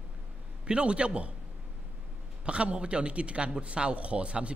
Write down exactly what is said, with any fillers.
พี่น้องรู้จักบ่พระคำของพระเจ้าในกิจการบทเศร้าข้อสามสิบ